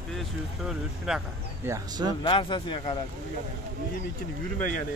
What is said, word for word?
besh yuz to'rt yuz shunaqa. Yaxshi. Narsasiga qarab, yigirma ikki ni yurmagan